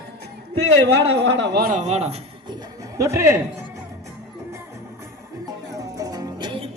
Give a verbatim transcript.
டேய் வாடா வாடா வாடா வாடா தொட்டு